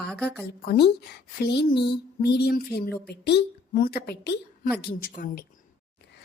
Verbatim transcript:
బాగా కలుపుకొని ఫ్లేమ్ని మీడియం ఫ్లేమ్లో పెట్టి మూత పెట్టి మగ్గించుకోండి.